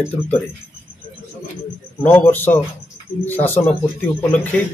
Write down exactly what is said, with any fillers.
नेतृत्व नौ वर्ष शासन पूर्ति उपलक्षे